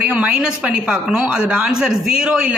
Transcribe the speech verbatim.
Minus பண்ணி பார்க்கணும். அதோட ஆன்சர் ஜீரோ இல்ல